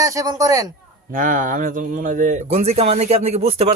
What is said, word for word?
সেবন করেন? না, আমি তো মনে হয় যে গঞ্জি কামানি কি আপনি কি বুঝতে পারছেন?